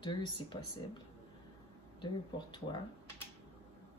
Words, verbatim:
Deux, c'est possible. Deux pour toi.